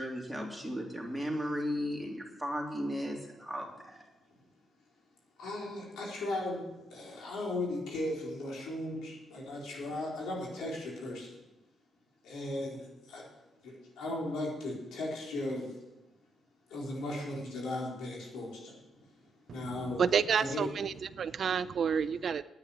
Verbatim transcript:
really helps you with your memory and your fogginess and all of that. Um, I try to, I don't really care for mushrooms. Like I try, like I'm a texture person. And I, I don't like the texture of the mushrooms that I've been exposed to. Now, but they got so many different Concord, you gotta